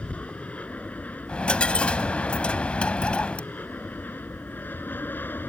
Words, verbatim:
(no speech)